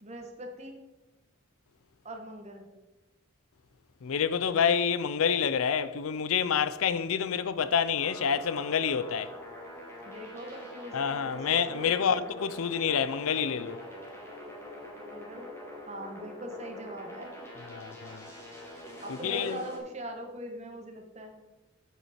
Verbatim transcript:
बृहस्पति और मंगल। मेरे को तो भाई ये मंगल ही लग रहा है, क्योंकि मुझे मार्स का हिंदी तो मेरे को पता नहीं है, शायद से मंगल ही होता है। हाँ हाँ, मैं मेरे को और तो कुछ सूझ नहीं रहा है, मंगल ही ले लो। हाँ बिल्कुल सही जवाब है। हाँ हाँ, आप तो क्योंकि बहुत ज्यादा होशियार हो क्विज में, मुझे लगता है।